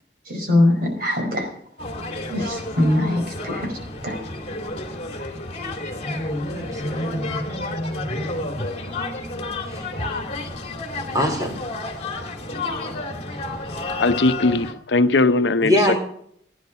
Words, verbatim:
She's already had that. Just from my experience with that. Awesome. I'll take leave. Thank you, everyone. And it's yeah. a